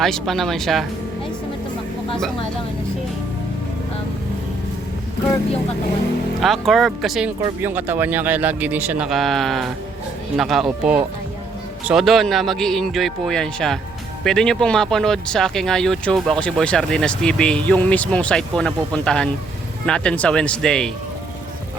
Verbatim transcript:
Ayos pa naman siya. Ayos naman tumakbo. Kaso nga lang, ano siya um, curve yung katawan. Ah, curve. Kasi yung curve yung katawan niya. Kaya lagi din siya naka, nakaupo. So doon, na mag-i-enjoy po yan siya. Pwede nyo pong mapanood sa aking uh, YouTube. Ako si Boy Sardinas T V. Yung mismong site po na pupuntahan natin sa Wednesday.